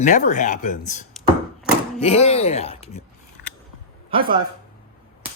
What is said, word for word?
Never happens. Yeah. High five.